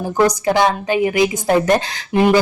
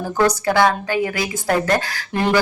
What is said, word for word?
ನನಗೋಸ್ಕರ ಅಂತ ರೇಗಿಸ್ತಾ ಇದ್ದೆ. ನಿಮ್ಗೋಸ್ಕರ